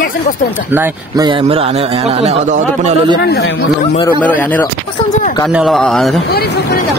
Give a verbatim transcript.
action कस्तो हुन्छ नाइ म यहाँ मेरो हाने यहाँ हाने अझ अझ पनि अलिअलि मेरो मेरो यहाँनिर कान्नेवाला हाने थियो